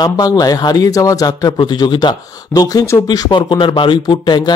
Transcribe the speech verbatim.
গ্রাম বাংলায় হারিয়ে যাওয়া যাত্রা প্রতিযোগিতা। দক্ষিণ চব্বিশ পরগনার বারুইপুর ট্যাঙ্গা